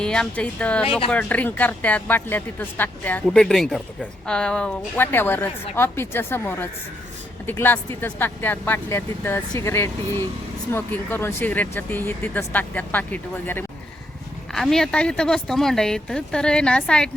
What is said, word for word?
आमच्या इथं लोक ड्रिंक करतात, बाटल्या तिथंच टाकतात. कुठे ड्रिंक करतात? वाट्यावरच, ऑफिसच्या समोरच. ती ग्लास तिथंच टाकतात, बाटल्या तिथं, सिगरेटी स्मोकिंग करून सिगरेटच्या ती तिथंच टाकतात, पाकिट वगैरे. आम्ही आता इथं बसतो मंडईत, तर ना साईड